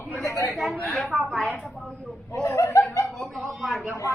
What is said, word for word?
อยู่ในกระเด็นนะเข้าไปจะเบาอยู่โอ้ยเดี๋ยวก่อนเดี๋ยว